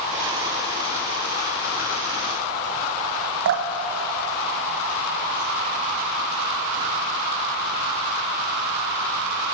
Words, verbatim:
(no speech)